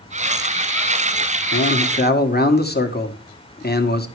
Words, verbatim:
And he traveled round the circle and was